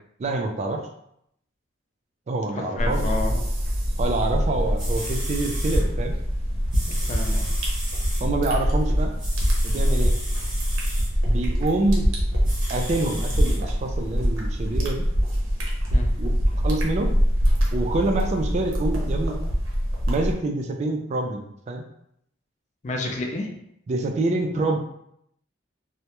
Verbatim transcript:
لا هي ما بتعرفش. هو ما عارفاها يعرفهاش. اه. هو لو عرفها هو هو في سيريز كده فاهم. فاهم اه. هو ما بيعرفهمش بقى بيعمل ايه؟ بيقوم قاتلهم قاتل الاشخاص اللي هي الشريره دي وخلص منهم، وكل ما يحصل مشكله يقوم يا ابني ماجيكلي disappearing problem فاهم؟ ماجيكلي ايه؟ disappearing problem